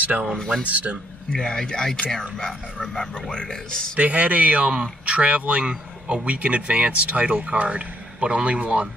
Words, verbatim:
Stone, Winston. Yeah, I, I can't rem remember what it is. They had a um traveling a week in advance title card, but only one.